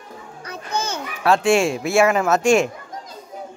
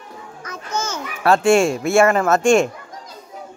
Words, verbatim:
आते। आते, भैया का नाम आते।